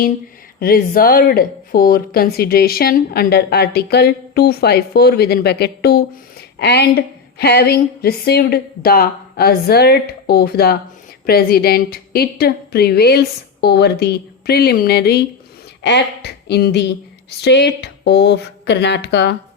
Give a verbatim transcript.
reserved for consideration under Article two fifty-four within bracket two and having received the assent of the President, it prevails over the preliminary act in the state of Karnataka.